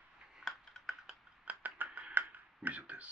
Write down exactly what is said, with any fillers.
Music this.